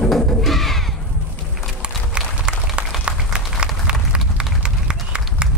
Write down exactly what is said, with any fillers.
(no speech)